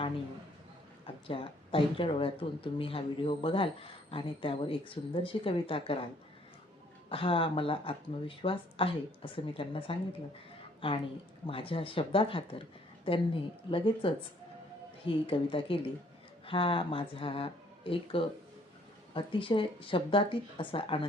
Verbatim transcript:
आणि आमच्या ताईंच्या डोळ्यातून तुम्ही हा व्हिडिओ बघाल आणि त्यावर एक सुंदरशी कविता कराल, हा मला आत्मविश्वास आहे असं मी त्यांना सांगितलं. आणि माझ्या शब्दाखातर त्यांनी लगेचच ही कविता केली. हा माझा एक अतिशय शब्दातीत असा आनंद